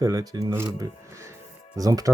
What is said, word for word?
Tyle, czyli no żeby ząb